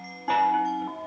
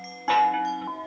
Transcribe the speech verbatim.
(no speech)